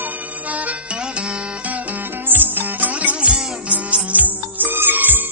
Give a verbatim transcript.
(no speech)